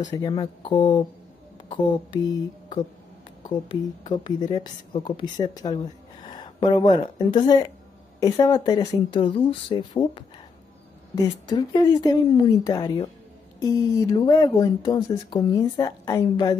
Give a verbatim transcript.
Se llama co, copi, cop, copi, copidreps o copiceps, algo así. Bueno, bueno, entonces esa bacteria se introduce, fup, destruye el sistema inmunitario y luego entonces comienza a invadir